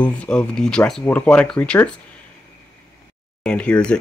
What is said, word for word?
of the Jurassic World Aquatic Creatures. And here's it.